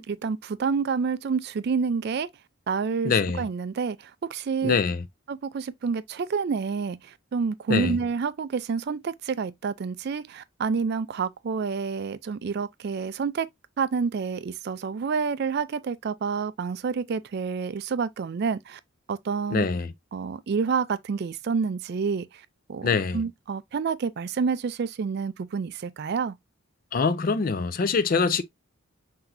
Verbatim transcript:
일단 부담감을 좀 줄이는 게 나을 수가 네. 있는데 혹시 네. 여쭤보고 싶은 게 최근에 좀 네. 고민을 하고 계신 선택지가 있다든지 아니면 과거에 좀 이렇게 선택하는 데 있어서 후회를 하게 될까 봐 망설이게 될 수밖에 없는 어떤 네. 어 일화 같은 게 있었는지 뭐 네. 좀 어 편하게 말씀해 주실 수 있는 부분이 있을까요? 아 그럼요. 사실 제가 지